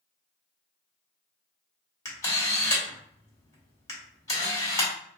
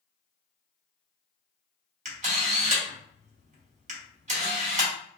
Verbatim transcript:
(no speech)